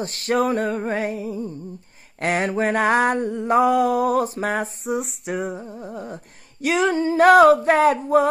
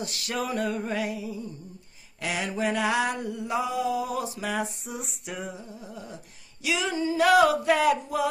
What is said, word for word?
Shona rain. And when I lost my sister, you know that was